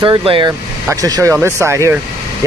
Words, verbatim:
Third layer, actually show you on this side here.